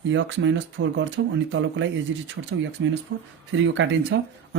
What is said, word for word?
x minus four गर्छौं अनि तलकोलाई as it is छोड्छौं x minus four फेरि यो काटिन्छ